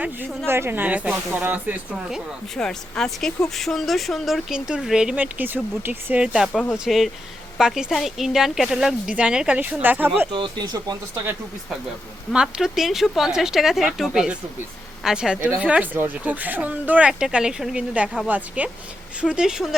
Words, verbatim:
সুন্দর একটা নায়রা কাট করা আছে, স্টোন করা আছে। শর্টস আজকে খুব সুন্দর সুন্দর কিন্তু রেডিমেড কিছু বুটিক্সের, তারপর হচ্ছে পাকিস্তানি ইন্ডিয়ান ক্যাটালগ ডিজাইনের কালেকশন দেখাবো। মাত্র তিনশো পঞ্চাশ টাকায় টু পিস থাকবে আপু, মাত্র তিনশো পঞ্চাশ টাকা থেকে টু পিস। আচ্ছা তো শর্টস খুব সুন্দর একটা কালেকশন কিন্তু দেখাবো আজকে। শুরুতে সুন্দর